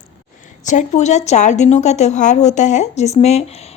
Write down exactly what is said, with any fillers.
छठ पूजा चार दिनों का त्यौहार होता है जिसमें